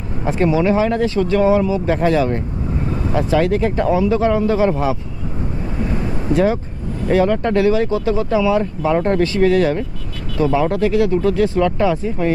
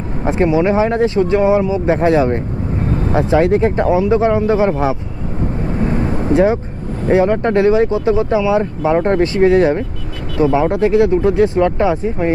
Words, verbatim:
আজকে মনে হয় না যে সূর্য মামার মুখ দেখা যাবে, আর চারিদিকে একটা অন্ধকার অন্ধকার ভাব। যাই হোক, এই অর্ডারটা ডেলিভারি করতে করতে আমার বারোটার বেশি বেজে যাবে। তো বারোটা থেকে যে দুটোর যে স্লটটা আছে